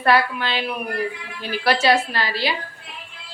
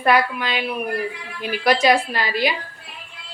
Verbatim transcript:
શાકમાં એનું એની કચાશ ના રહે.